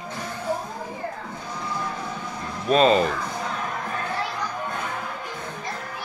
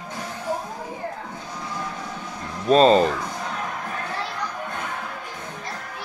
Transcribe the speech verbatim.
Whoa.